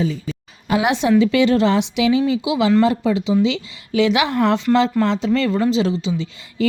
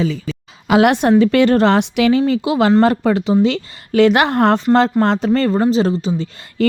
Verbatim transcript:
అలా సంధి పేరు రాస్తేనే మీకు వన్ మార్క్ పడుతుంది, లేదా హాఫ్ మార్క్ మాత్రమే ఇవ్వడం జరుగుతుంది. ఈ